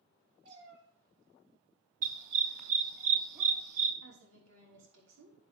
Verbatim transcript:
As the vicar in Miss Dixon.